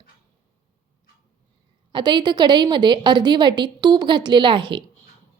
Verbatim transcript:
आता इथं कढईमध्ये अर्धी वाटी तूप घातलेलं आहे.